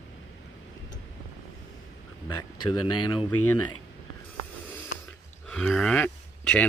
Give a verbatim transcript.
Back to the Nano V N A. Alright, channel.